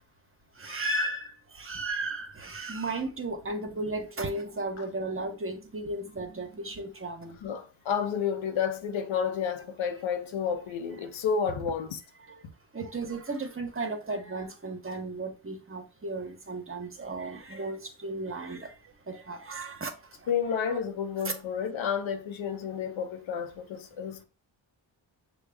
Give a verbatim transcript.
Mine too, and the bullet trains uh, would allow to experience that efficient travel. Uh, Absolutely, that's the technology aspect I find so appealing. It's so advanced. It is. It's a different kind of advancement than what we have here. Sometimes uh, more streamlined, perhaps. Streamline is a good word for it, and the efficiency in the public transport is, is